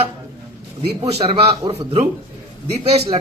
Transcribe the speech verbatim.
दीपू शर्मा उर्फ ध्रुव, दीपेश